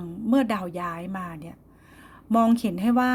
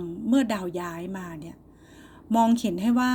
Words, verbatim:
เมื่อดาวย้ายมาเนี่ยมองเห็นให้ว่า